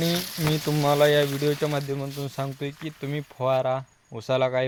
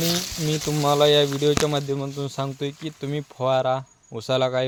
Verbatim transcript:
मी तुम्हाला या व्हिडिओच्या माध्यमातून सांगतोय की तुम्ही फवारा, उसाला काय